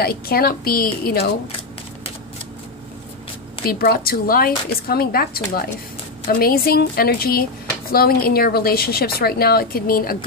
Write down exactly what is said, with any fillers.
It cannot be, you know, be brought to life, is coming back to life. Amazing energy flowing in your relationships right now. It could mean a